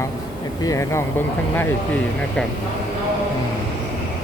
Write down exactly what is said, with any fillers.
ที่ให้น้องเบิ่งข้างในที่นะครับ